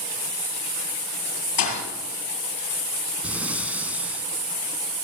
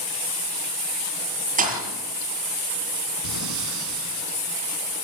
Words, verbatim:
(no speech)